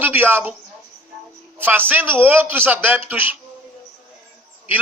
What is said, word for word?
do diabo, fazendo outros adeptos